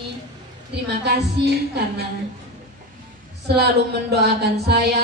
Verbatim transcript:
Terima kasih karena selalu mendoakan saya.